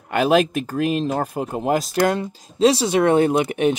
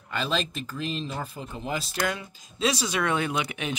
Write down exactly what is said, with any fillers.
I like the green Norfolk and Western. This is a really look interesting.